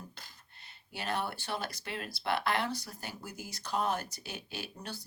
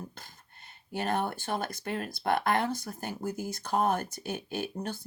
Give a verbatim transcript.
you know, it's all experience. But I honestly think with these cards, it, it nothing